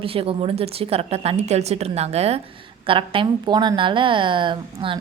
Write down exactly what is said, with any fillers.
அபிஷேகம் முடிஞ்சிருச்சு. கரெக்டாக தண்ணி தெளிச்சிட்டு இருந்தாங்க. கரெக்ட் டைம் போனதுனால